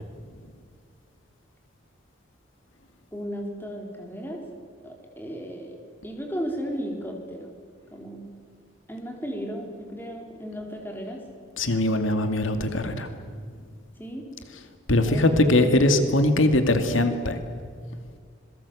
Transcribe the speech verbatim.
Un auto de carreras. Eh, yo creo que vamos a hacer un helicóptero. Como hay más peligro, yo creo, en el auto de carreras. Sí, a mí igual me da más miedo el auto de carrera. ¿Sí? Pero fíjate que eres única y detergente.